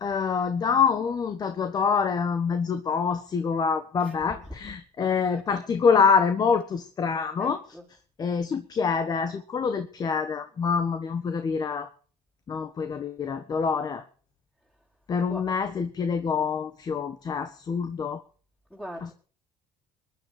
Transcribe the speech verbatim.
eh, da un tatuatore mezzo tossico, va- vabbè, eh, particolare, molto strano, ecco. eh, sul piede, sul collo del piede. Mamma mia, non puoi capire, non puoi capire, dolore. Per un Gua- mese il piede gonfio, cioè assurdo. Guarda,